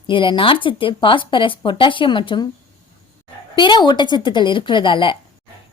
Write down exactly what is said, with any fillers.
இதில் நார்ச்சத்து, phosphorus, potassium மற்றும் பிற ஊட்டச்சத்துக்கள் இருக்கிறதால